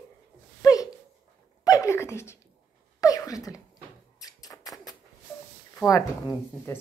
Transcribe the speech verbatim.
Păi, păi plecă de aici. Păi, urâtule. Foarte cum sunteți.